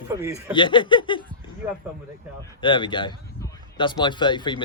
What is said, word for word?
Probably is. Yeah. You have fun with it, Cal. There we go. That's my thirty-three minutes.